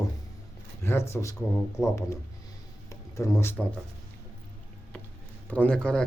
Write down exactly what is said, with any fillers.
герцовського клапана термостата. Про некоректність